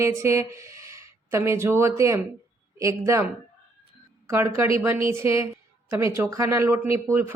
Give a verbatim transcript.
છે તમે જુઓ તેમ એકદમ કડકડી બની છે। તમે ચોખાના લોટની પૂરી